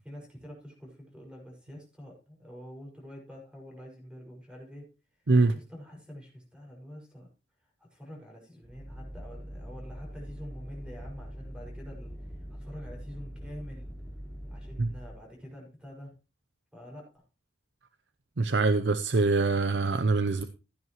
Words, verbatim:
في ناس كتيرة بتشكر فيه بتقول لك بس يا اسطى هو والتر وايت بقى اتحول لايزنبرج ومش عارف ايه. يا امم اسطى انا حاسه مش مستاهل اللي هو يا اسطى هتفرج على سيزونين حتى او ولا حتى سيزون ممل يا عم عشان بعد كده ال- هتفرج على سيزون كامل عشان بعد كده البتاع ده. فلا. مش عارف بس آه، انا بالنسبه